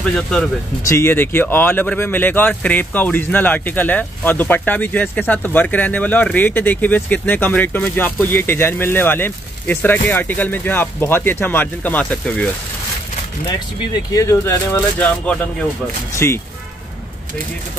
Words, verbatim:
पचहत्तर रुपए जी। ये देखिए ऑल ओवर पे मिलेगा और क्रेप का ओरिजिनल आर्टिकल है और दुपट्टा भी जो है इसके साथ वर्क रहने वाला है। और रेट देखिए बस कितने कम रेटों में जो आपको ये डिजाइन मिलने वाले हैं। इस तरह के आर्टिकल में जो है आप बहुत ही अच्छा मार्जिन कमा सकते हो व्यूअर्स। नेक्स्ट भी देखिए जो रहने वाला है जाम कॉटन के ऊपर जी। देखिए